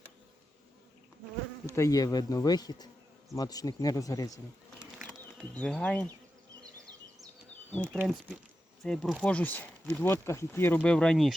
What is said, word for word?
Тут є видно вихід, маточник не розгризаний. Піддвигаємо. Ну, в принципі, це я проходжусь в відводках, які я робив раніше.